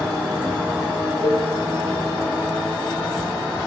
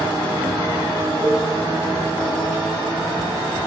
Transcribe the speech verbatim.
(no speech)